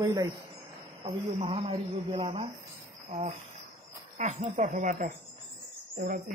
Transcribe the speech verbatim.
सबैलाई अब यो महामारीको बेलामा आफ्नो तर्फबाट एउटा